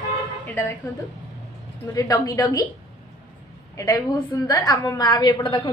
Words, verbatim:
एटा देखंतु गोटे डगी डगी एटा भी बहुत सुंदर आम माँ भी एपटे देख